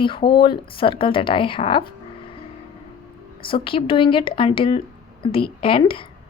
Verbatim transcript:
the whole circle that I have. So keep doing it until the end.